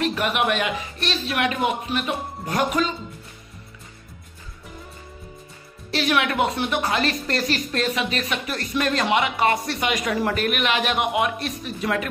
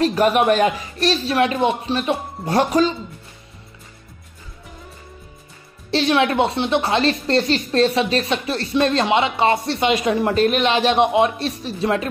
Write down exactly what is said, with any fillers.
गजब है यार, इस ज्योमेट्री बॉक्स में तो खुल इस ज्योमेट्री बॉक्स में तो खाली स्पेस ही स्पेस है। देख सकते हो इसमें भी हमारा काफी सारे स्टडी मटेरियल आ जाएगा और इस ज्योमेट्री